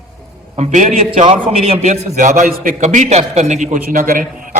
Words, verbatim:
Ampere ये चार सौ मिली एम्पेयर से ज्यादा इस पे कभी टेस्ट करने की कोशिश ना करें।